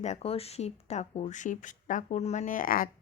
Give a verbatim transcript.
দেখো শিব ঠাকুর, শিব ঠাকুর মানে এত